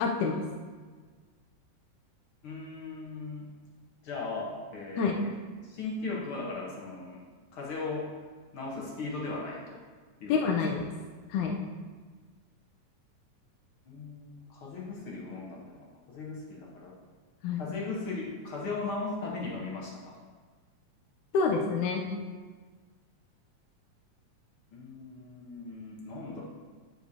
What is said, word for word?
合ってます。じゃあ、はい。えー新記録はだから、その、風邪を治すスピードではないというではことですね。ないです。はい。うーん、風邪薬を飲んだんだよな。風邪薬だから。はい。風邪薬、風邪を治すために飲みましたか？そうですね。うーん、なんだ。